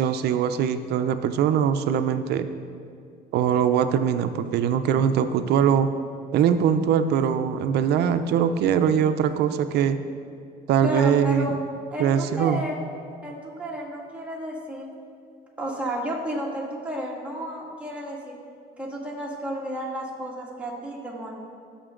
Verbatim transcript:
o si voy a seguir con esa persona o solamente o lo voy a terminar, porque yo no quiero gente puntual o él es impuntual, pero en verdad yo lo quiero y otra cosa que tal Claro, vez pero el tú reaccione. querer, el tú querer no quiere decir, o sea, yo opino que el tú querer no quiere decir que tú tengas que olvidar las cosas que a ti te molestan.